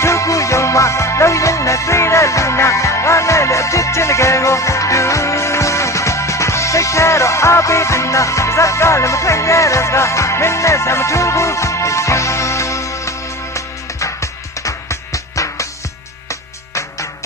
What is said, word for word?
လူကူယုံမှာလုံရင်းနဲ့တွေ့တဲ့လူနာငါနဲ့လည်းအဖြစ်ချင်းတကယ်ကိုတူစိတ်ထဲတော့အားပေးတင်တာဇက်ကလည်းမထင်ခဲ့တဲ့စကားမင်းနဲ့စမထူးဘူး